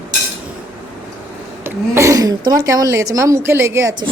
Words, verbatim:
তোমার কেমন লেগেছে মা? মুখে লেগে আছে।